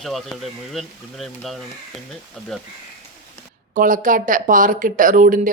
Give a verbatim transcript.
ദേശവാസികളുടെ മുഴുവൻ പിന്തുണയും ഉണ്ടാകണം എന്ന് അഭ്യർത്ഥിക്കുന്നു. കൊളക്കാട്ട് പാറക്കെട്ട് റോഡിന്റെ